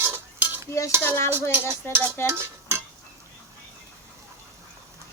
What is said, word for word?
পেঁয়াজটা লাল হয়ে গেছে দেখেন।